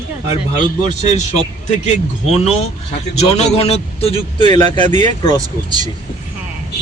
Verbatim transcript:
আর ভারতবর্ষের সব থেকে ঘন জনঘনত্বযুক্ত এলাকা দিয়ে ক্রস করছি।